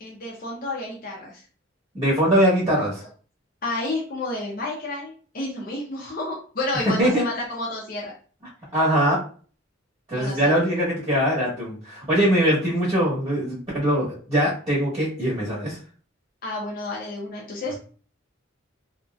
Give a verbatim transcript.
Eh, de fondo había guitarras. De fondo había guitarras. Ahí es como de Minecraft, es lo mismo. Bueno, y cuando se mata con motosierra. Ajá. Entonces Bueno, ya la sí. única que te quedaba era tú. Oye, me divertí mucho, pero ya tengo que irme, ¿sabes? Ah, bueno, dale de una. Entonces,